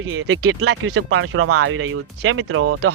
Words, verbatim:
તે કેટલા ક્યુસેક પાણી છોડવામાં આવી રહ્યું છે મિત્રો। તો